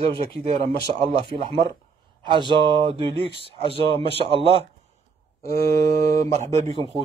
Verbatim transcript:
زوجة كي دايره ما شاء الله في الاحمر، حاجه دوليكس، حاجه ما شاء الله. أه مرحبا بكم خوتي.